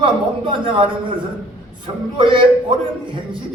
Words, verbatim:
몸도 안녕하는 것은 성도의 옳은 행실이